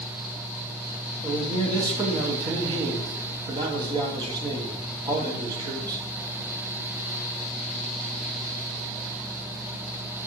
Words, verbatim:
It was near this spring that Lieutenant Haynes, for that was the officer's name, called up his troops.